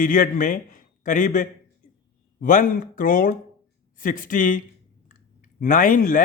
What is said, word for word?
period में करीब one crore sixty nine lakh